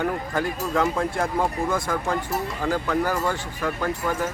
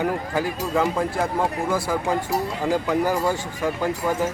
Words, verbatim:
ખાલીપુર ગ્રામ પંચાયતમાં પૂર્વ સરપંચ છું અને પંદર વર્ષ સરપંચ પદ